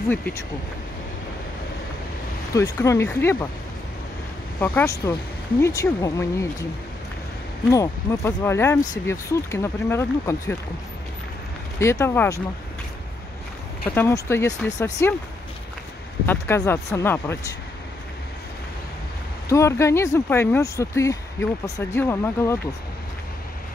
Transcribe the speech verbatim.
выпечку. То есть кроме хлеба пока что ничего мы не едим. Но мы позволяем себе в сутки, например, одну конфетку. И это важно. Потому что если совсем отказаться напрочь, то организм поймет, что ты его посадила на голодовку.